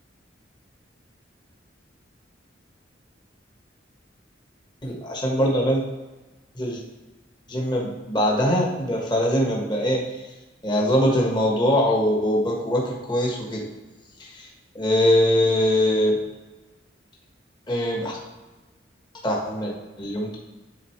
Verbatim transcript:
عشان برضه بنزل جيم بعدها ب- فلازم ابقى ايه، يعني ظابط الموضوع وباك- واكل كويس وكده. إيه، إيه، هستعمل اليوم